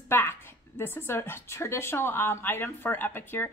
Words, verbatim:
back. This is a traditional um, item for Epicure.